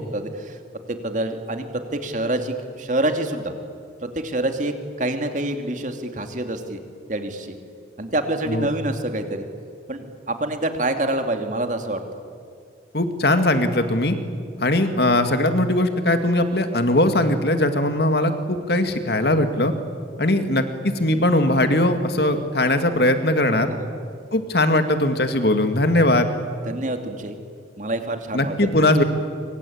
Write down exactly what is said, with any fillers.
होतात प्रत्येक पदार्थ आणि प्रत्येक शहराची शहराची सुद्धा प्रत्येक शहराची एक काही ना काही एक डिश असते, खासियत असते त्या डिशची आणि ते आपल्यासाठी हो. नवीन असतं काहीतरी. पण आपण एकदा ट्राय करायला पाहिजे, मला तर असं वाटतं. खूप छान सांगितलं तुम्ही आणि अ, सगळ्यात मोठी गोष्ट काय तुम्ही आपले अनुभव सांगितले, ज्याच्यामधनं मला खूप काही शिकायला भेटलं आणि नक्कीच मी पण उंबाडियो असं खाण्याचा प्रयत्न करणार. खूप छान वाटलं तुमच्याशी बोलून. धन्यवाद. धन्यवाद तुमचे. मलाही फार छान नक्की वाटलं पुन्हा तुमच्याशी भेटू.